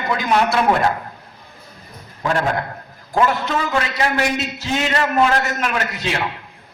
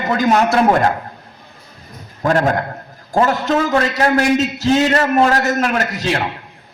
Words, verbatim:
പൊടി മാത്രം പോരാ പോരാ പോരാ കൊളസ്ട്രോൾ കുറയ്ക്കാൻ വേണ്ടി ചീര മുളക് നിങ്ങൾ ഇവിടെ കൃഷി ചെയ്യണം.